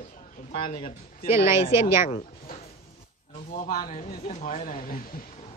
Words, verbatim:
เส้นไรเส้นยังหลวงพ่อพาไหนไม่เส้นถอยอะไรเลย